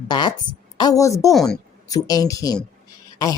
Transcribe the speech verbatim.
But I was born to end him. I